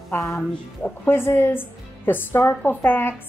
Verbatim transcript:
um, quizzes, historical facts,